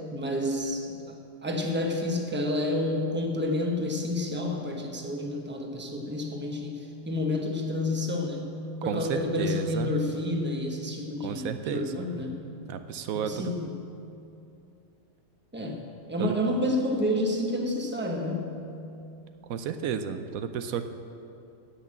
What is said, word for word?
mas a atividade física ela é um complemento essencial na parte de saúde mental da pessoa, principalmente em momento de transição, né? Por Com causa certeza. da endorfina e esse tipo de Com certeza. Coisa, né? A pessoa... Assim, tudo... É, é uma, é uma coisa que eu vejo assim que é necessária, né? Com certeza. Toda pessoa